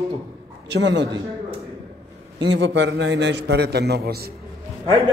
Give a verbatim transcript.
Ce mă nodi? Inge vă parna ai n-ai pare ta novos.